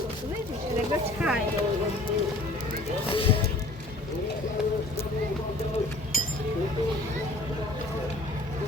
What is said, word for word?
ছাই